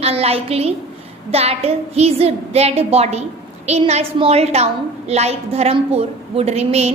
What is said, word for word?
unlikely that his dead body in a small town like Dharampur would remain